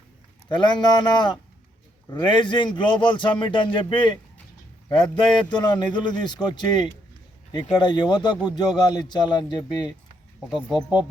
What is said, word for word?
Telangana rising global summit అని చెప్పి పెద్ద ఎత్తున నిధులు తీసుకొచ్చి ఇక్కడ యువతకు ఉద్యోగాలు ఇచ్చాలని చెప్పి ఒక గొప్ప